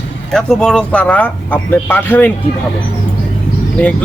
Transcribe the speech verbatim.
এত বড় তারা আপনি পাঠাবেন কিভাবে?